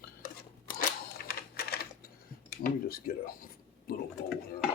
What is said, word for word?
Let me just get a little bowl here.